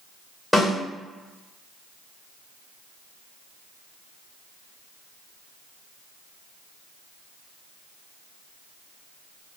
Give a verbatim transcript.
(no speech)